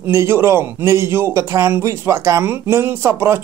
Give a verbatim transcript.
នាยุរងនាยุกឋានវិศวកម្មនិងសប្បុរស